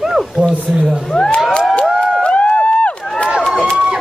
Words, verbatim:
고맙습니다.